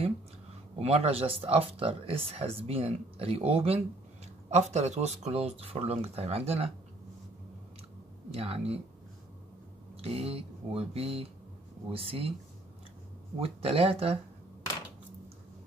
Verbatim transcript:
ومرة just after S has been reopened after it was closed for long time. عندنا يعني A و B و C والتلاتة